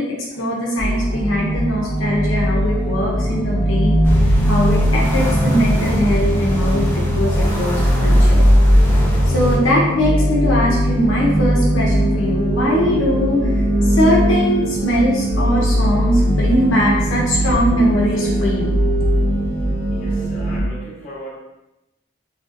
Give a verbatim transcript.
explore the science behind the nostalgia, how it works in the brain, how it affects the mental health, and how it echoes across the culture. So that makes me to ask you my first question for you. Why do certain smells or songs bring back such strong memories for you? Yes, uh, I'm looking forward